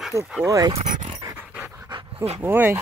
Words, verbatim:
Good boy. Good boy.